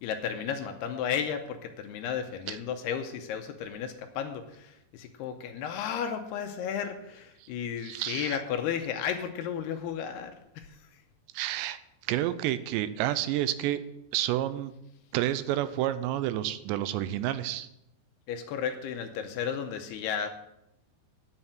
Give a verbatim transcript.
y la terminas matando a ella porque termina defendiendo a Zeus y Zeus se termina escapando. Y así como que, no, no puede ser. Y sí, me acordé y dije, ay, ¿por qué no volvió a jugar? Creo que, que ah, sí, es que son tres God of War, ¿no? De los, de los originales. Es correcto, y en el tercero es donde sí ya